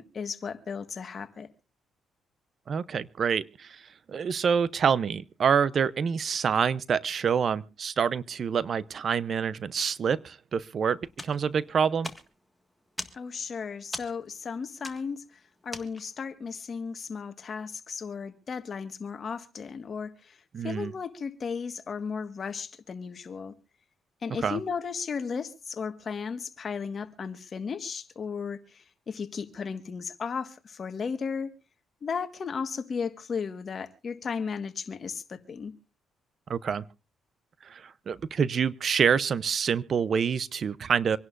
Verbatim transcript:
is what builds a habit. Okay, great. Uh, So tell me, are there any signs that show I'm starting to let my time management slip before it becomes a big problem? Oh, sure. So, some signs are when you start missing small tasks or deadlines more often, or feeling Hmm. like your days are more rushed than usual. And if Okay. you notice your lists or plans piling up unfinished, or if you keep putting things off for later, that can also be a clue that your time management is slipping. Okay. Uh, Could you share some simple ways to kind of